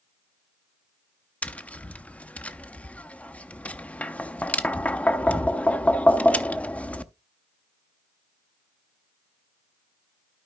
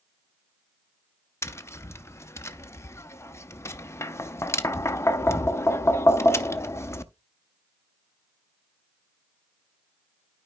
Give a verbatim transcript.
(no speech)